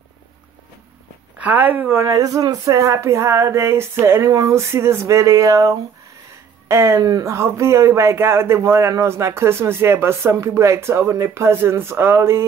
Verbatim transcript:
Hi everyone, I just want to say happy holidays to anyone who see this video. And hopefully everybody got what they want. I know it's not Christmas yet, but some people like to open their presents early.